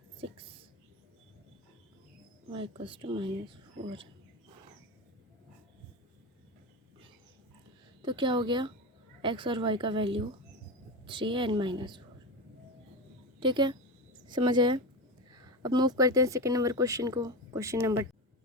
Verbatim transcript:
six, y equals to minus four. तो क्या हो गया, x और y का value three and minus four. ठीक है, समझ आया। अब मूव करते हैं सेकेंड नंबर क्वेश्चन को। Question number